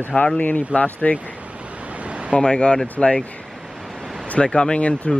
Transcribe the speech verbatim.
There's hardly any plastic. Oh my god, it's like it's like coming into